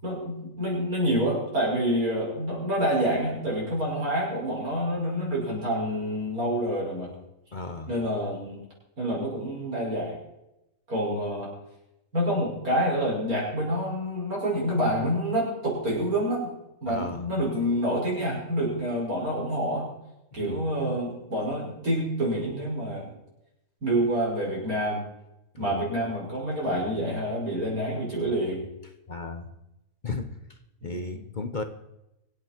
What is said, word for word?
nó nó nó nhiều á, tại vì ờ, nó, nó đa dạng á, tại vì cái văn hóa của bọn nó nó, nó được hình thành lâu đời rồi mà, À, nên là nên là nó cũng đa dạng. Còn ờ, nó có một cái nữa là nhạc bên nó nó có những cái bài nó, nó tục tiểu gớm lắm, mà à, nó được nổi tiếng nha, nó được ờ, bọn nó ủng hộ á. Kiểu ờ, bọn nó tiên tôi nghĩ nếu mà đưa qua về Việt Nam, mà Việt Nam mình có mấy cái bài như vậy ha, bị lên án bị chửi liền. à, thì cũng tôi